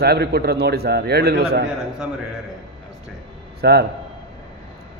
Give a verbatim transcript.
ಸಾಹೇಬ್ರಿಗೆ ಕೊಟ್ಟಿರೋದು ನೋಡಿ ಸರ್, ಹೇಳಿಲ್ವ ಸರ್? ಸರ್